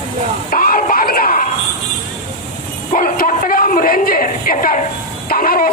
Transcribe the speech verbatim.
তার বাগদা কোন চট্টগ্রাম রেঞ্জের একটা থানার